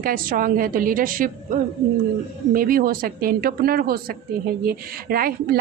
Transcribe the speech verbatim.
का स्ट्रांग है तो लीडरशिप में भी हो सकते हैं, एंटरप्रेन्योर हो सकते हैं ये।